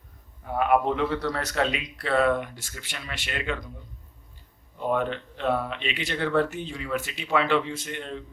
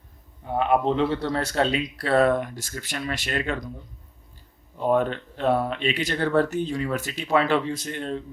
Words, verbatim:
आप बोलोगे तो मैं इसका लिंक डिस्क्रिप्शन में शेयर कर दूंगा। और एक ही अगर बढ़ती यूनिवर्सिटी पॉइंट ऑफ व्यू से